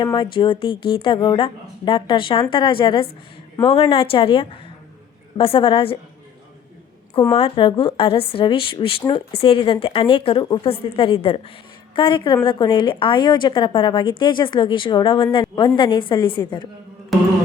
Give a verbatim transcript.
ಅಮ್ಮ ಜ್ಯೋತಿ, ಗೀತಾಗೌಡ, ಡಾಕ್ಟರ್ ಶಾಂತರಾಜ್ ಅರಸ್, ಮೋಗಣ್ಣಾಚಾರ್ಯ, ಬಸವರಾಜ್ ಕುಮಾರ್, ರಘು ಅರಸ್, ರವೀಶ್, ವಿಷ್ಣು ಸೇರಿದಂತೆ ಅನೇಕರು ಉಪಸ್ಥಿತರಿದ್ದರು. ಕಾರ್ಯಕ್ರಮದ ಕೊನೆಯಲ್ಲಿ ಆಯೋಜಕರ ಪರವಾಗಿ ತೇಜಸ್ ಲೋಕೇಶ್ ಗೌಡ ವಂದನೆ ವಂದನೆ ಸಲ್ಲಿಸಿದರು.